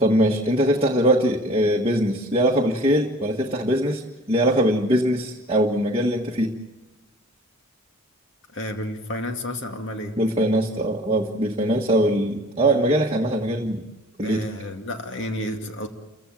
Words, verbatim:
طب ماشي، انت تفتح دلوقتي بيزنس ليه علاقة بالخيل، ولا تفتح بيزنس ليه علاقة بالبيزنس او بالمجال اللي انت فيه؟ آه، بالفاينانس مثلا او الماليه. بالفاينانس، اه آه، بالفاينانس او ال... اه مجالك عامة، مجال كليتك. آه لا يعني